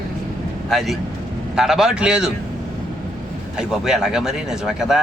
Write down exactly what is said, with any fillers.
అది తడబాటు లేదు. అయ్యి బాబు ఎలాగ మరి నిజమే కదా.